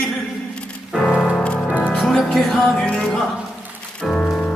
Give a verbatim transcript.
두렵게 하는가